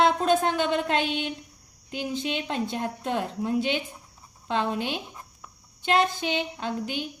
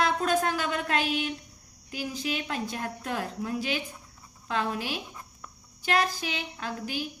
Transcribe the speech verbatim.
पुढं सांगा बरं काय येईल? तीनशे पंच्याहत्तर म्हणजेच पावणे चारशे. अगदी